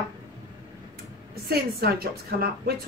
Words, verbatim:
since no drops come up, we're